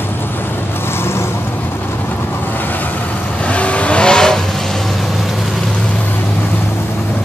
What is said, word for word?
(no speech)